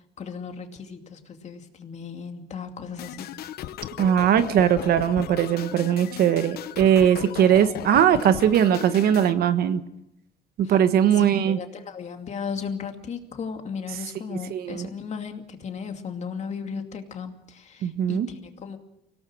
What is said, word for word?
cuáles son los requisitos pues de vestimenta, cosas así. Ah, claro, claro, me parece, me parece muy chévere. Eh, si quieres, ah, acá estoy viendo, acá estoy viendo la imagen. Me parece Sí, yo muy, ya te la había enviado hace un ratico. Mira, eso es sí, como, es sí. una imagen que tiene de fondo una biblioteca y Ujú. tiene como